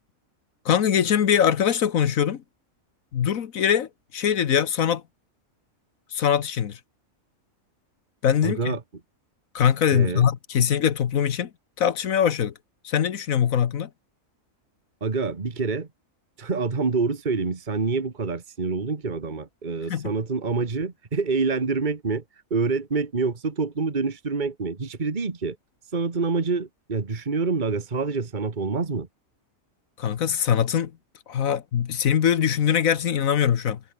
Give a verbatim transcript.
Kanka geçen bir arkadaşla konuşuyordum. Durduk yere şey dedi ya, sanat sanat içindir. Ben dedim ki Aga kanka, dedim, e sanat kesinlikle toplum için. Tartışmaya başladık. Sen ne düşünüyorsun bu konu hakkında? aga bir kere adam doğru söylemiş. Sen niye bu kadar sinir oldun ki adama? Ee, sanatın amacı eğlendirmek mi, öğretmek mi yoksa toplumu dönüştürmek mi? Hiçbiri değil ki. Sanatın amacı ya düşünüyorum da aga sadece sanat olmaz mı? Kanka sanatın ha, senin böyle düşündüğüne gerçekten inanamıyorum şu an.